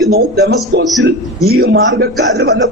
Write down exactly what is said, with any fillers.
ഡെമസ്കോസിൽ ഈ മാർഗക്കാരുടെ വല്ല